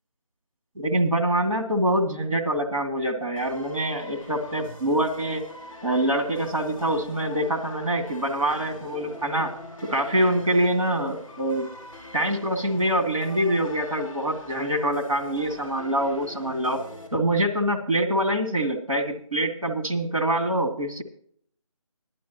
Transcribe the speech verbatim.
लेकिन बनवाना तो बहुत झंझट वाला काम हो जाता है यार। मैंने एक अपने बुआ के अ, लड़के का शादी था, उसमें देखा था मैंने कि बनवा रहे थे वो लोग खाना, तो काफ़ी उनके लिए ना अ, टाइम क्रॉसिंग भी और लेंदी भी हो गया था, बहुत झंझट वाला काम, ये सामान लाओ, वो सामान लाओ। तो मुझे तो ना प्लेट वाला ही सही लगता है कि प्लेट का बुकिंग करवा लो, फिर से